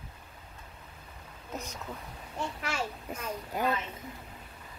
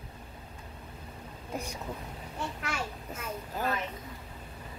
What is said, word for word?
Let's go. Hey, hi, hi, hi.